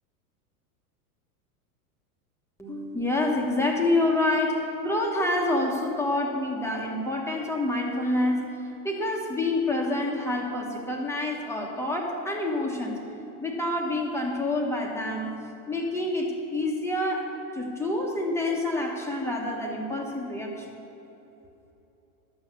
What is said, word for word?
Yes, exactly, you're right. Growth has also taught me the importance of mindfulness because being present helps us recognize our thoughts and emotions without being controlled by them, making it easier to choose intentional action rather than impulsive reaction.